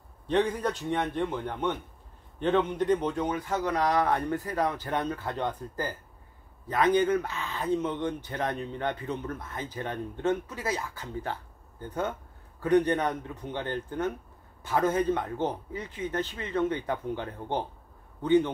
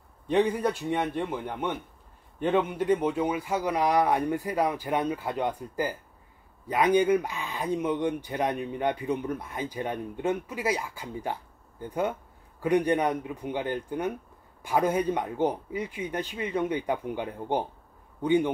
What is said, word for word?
여기서 이제 중요한 점이 뭐냐면 여러분들이 모종을 사거나 아니면 제라늄을 가져왔을 때 양액을 많이 먹은 제라늄이나 비료물을 많이 제라늄들은 뿌리가 약합니다. 그래서 그런 제라늄들을 분갈이 할 때는 바로 하지 말고 일주일이나 십 일 정도 있다 분갈이 하고 우리 농